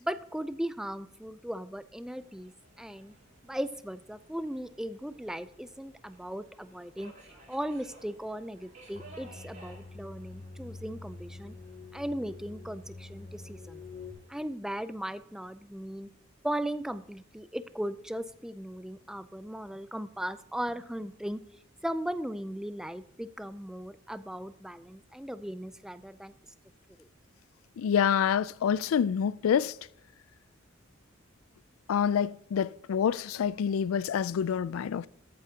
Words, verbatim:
but could be harmful to our inner peace, and vice versa. For me, a good life isn't about avoiding all mistake or negativity. It's about learning, choosing compassion, and making consequent decisions. And bad might not mean falling completely. It could just be ignoring our moral compass or hunting someone knowingly. Life become more about balance and awareness rather than strict rules. Yeah, I was also noticed uh, like that what society labels as good or bad of.